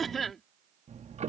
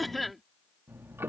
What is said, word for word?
(no speech)